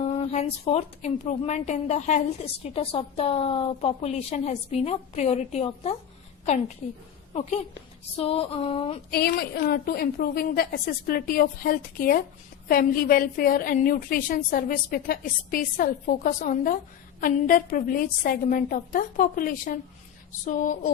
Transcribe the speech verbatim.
Uh, henceforth, improvement in the health status of the population has been a priority of the country. Okay, so uh, aim uh, to improving the accessibility of health care, family welfare and nutrition service with a special focus on the underprivileged segment of the population. So